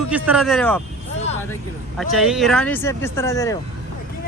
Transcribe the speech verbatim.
किस तरह दे रहे हो आप? अच्छा, ये ईरानी सेब किस तरह दे रहे हो?